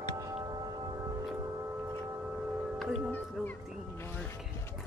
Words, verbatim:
Ay, yung floating market.